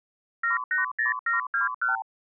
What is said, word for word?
(no speech)